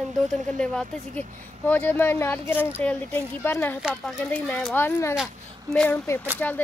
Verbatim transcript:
दो तीन किले वाते सीगे हो जब मैं नाल के तेल की टैंकी भरना पापा कहते मैं वाह गा मेरे हम पेपर चलते